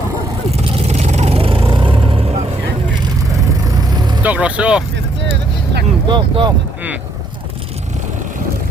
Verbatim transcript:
Dog Rosso. Mm, dog, dog. Mm.